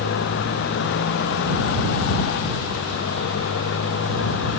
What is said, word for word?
(no speech)